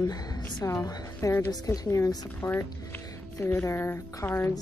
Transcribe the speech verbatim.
So they're just continuing support through their cards